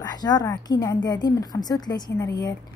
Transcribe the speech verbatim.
الحجر راه كاين عندي هذه من خمسة وثلاثين ريال.